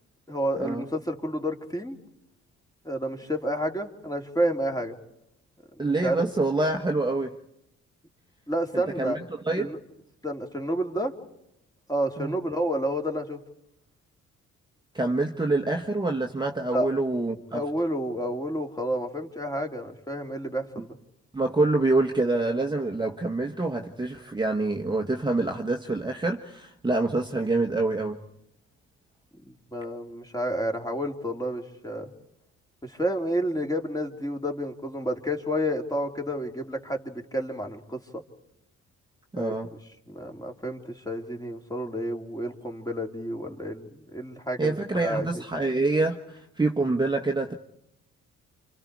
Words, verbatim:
هو اه. المسلسل كله دارك ثيم. انا مش شايف اي حاجه، انا مش فاهم اي حاجه. مش ليه عارف. بس؟ والله حلو قوي. لا انت استنى. كملته طيب؟ شرن... استنى شيرنوبل ده. اه مم. شيرنوبل هو اللي هو ده اللي انا شفته. كملته للآخر ولا سمعت لا، أوله وقفت؟ اوله اوله خلاص ما فهمتش اي حاجه، انا مش فاهم ايه اللي بيحصل ده. ما كله بيقول كده، لازم لو كملته هتكتشف يعني وتفهم الأحداث في الآخر. لا مسلسل جامد قوي قوي. ما مش عارف، انا حاولت والله، مش مش فاهم ايه اللي جاب الناس دي، وده بينقذهم بعد كده شويه يقطعوا كده ويجيب لك حد بيتكلم عن القصه. اه. مش ما, ما فهمتش عايزين يوصلوا لايه، وايه القنبله دي، ولا ايه ال- إيه الحاجه هي اللي فكرة، هي فرقعت أحداث دي. حقيقية. في قنبلة كده